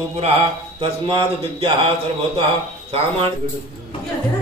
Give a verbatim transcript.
पुनः तस्माद् विद्याः सर्वतः सामान्य